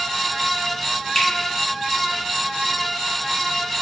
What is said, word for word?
(no speech)